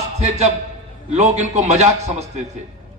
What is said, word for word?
थे जब लोग इनको मजाक समझते थे।